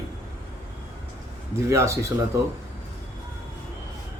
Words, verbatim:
దివ్యాశీస్సులతో